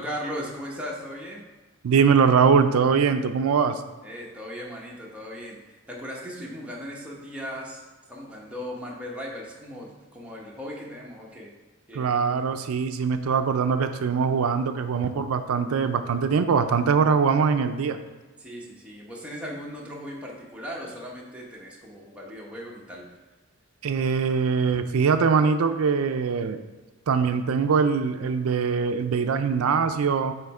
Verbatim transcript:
Carlos, ¿cómo estás? ¿Todo bien? Dímelo, Raúl, ¿todo bien? ¿Tú cómo vas? Eh, todo bien, manito, todo bien. ¿Te acuerdas que estuvimos jugando en estos días? Estamos jugando Marvel Rivals, como, como el hobby que tenemos, ¿ok? Eh, Claro, sí, sí, me estoy acordando que estuvimos jugando, que jugamos por bastante, bastante tiempo, bastantes horas jugamos en el día. sí, sí, sí. ¿Vos tenés algún otro hobby en particular o solamente tenés como jugar videojuegos y tal? Eh, fíjate, manito, que también tengo el, el de, el de ir al gimnasio.